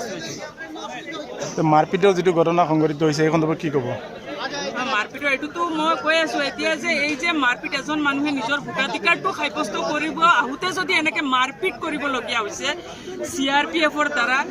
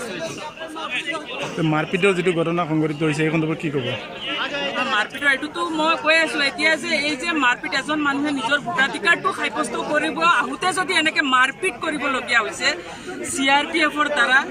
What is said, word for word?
মাৰপিটৰ যিটো ঘটনা সংঘটিত হৈছে এই সন্দৰ্ভত কি ক'ব? মাৰপিটৰ এইটোতো মই কৈ আছো এতিয়া যে এই যে মাৰপিট এজন মানুহে নিজৰ ভোটাধিকাৰটো সাব্যস্ত কৰিব আহোঁতে যদি এনেকে মাৰপিট কৰিবলগীয়া হৈছে চি আৰ পি এফৰ দ্বাৰা